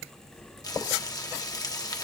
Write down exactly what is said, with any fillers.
(no speech)